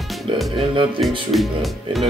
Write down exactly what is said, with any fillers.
That ain't nothing sweet, man. Ain't nothing